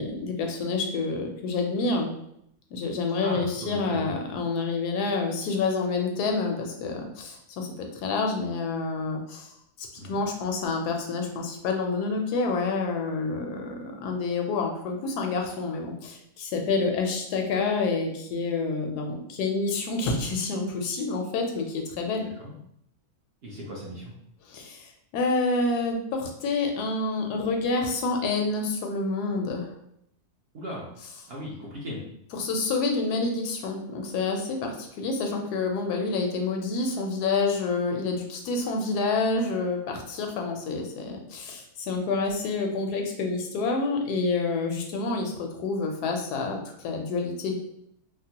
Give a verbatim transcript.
des personnages que que j'admire. J'ai j'aimerais Ah, réussir cool. à à en arriver là, heu, si je reste dans le même thème, parce que sinon ça peut être très large, mais heu, typiquement, je pense à un personnage principal dans Mononoke, ouais, heu, le un des héros, alors pour le coup, c'est un garçon, mais bon, qui s'appelle Ashitaka et qui est, heu, ben, qui a une mission qui est quasi impossible, en fait, mais qui est très belle. D'accord. Et c'est quoi sa mission? Heu, porter un regard sans haine sur le monde. Ouh là! Ah oui, compliqué. Pour se sauver d'une malédiction. Donc c'est assez particulier, sachant que bon, bah, lui, il a été maudit, son village, heu, il a dû quitter son village, heu, partir, enfin bon, c'est c'est c'est encore assez, heu, complexe comme histoire et heu, justement, il se retrouve face à toute la dualité